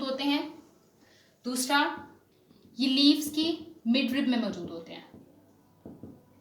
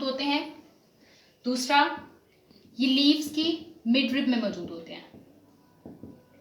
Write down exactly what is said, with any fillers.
होते हैं। दूसरा, ये लीव्स की मिड रिब में मौजूद होते हैं।